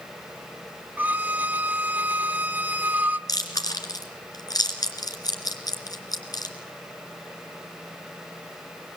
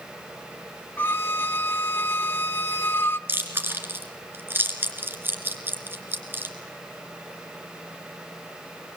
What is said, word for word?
(no speech)